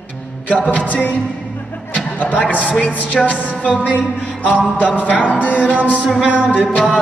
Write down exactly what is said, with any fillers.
Cup of tea, a bag of sweets just for me. I'm dumbfounded, I'm surrounded by